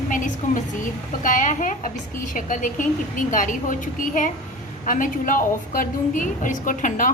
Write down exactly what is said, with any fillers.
मैंने इसको मज़ीद पकाया है। अब इसकी शक्ल देखें कितनी गाढ़ी हो चुकी है। अब मैं चूल्हा ऑफ़ कर दूंगी और इसको ठंडा